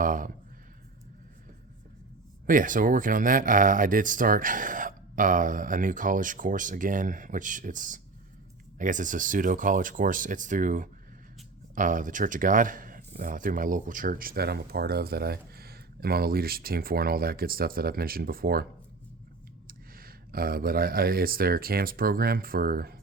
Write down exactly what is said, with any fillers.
Uh, but yeah, so we're working on that. Uh, I did start uh, a new college course again, which it's, I guess it's a pseudo college course. It's through uh, the Church of God, uh, through my local church that I'm a part of, that I am on the leadership team for, and all that good stuff that I've mentioned before. Uh, but I, I, it's their C A M S program for